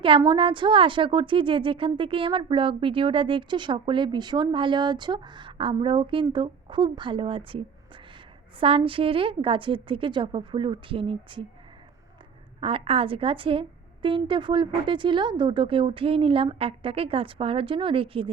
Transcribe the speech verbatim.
কেমন আছো? আশা করছি যে যেখান থেকেই আমার ব্লগ ভিডিওটা দেখছো সকলে ভীষণ ভালো আছো। আমরাও কিন্তু খুব ভালো আছি। স্নান সেরে গাছের থেকে জবা ফুল উঠিয়ে নিচ্ছি। আর আজ গাছে তিনটে ফুল ফুটেছিল, দুটোকে উঠিয়ে নিলাম, একটাকে গাছ পাহারার জন্য রেখে দিই।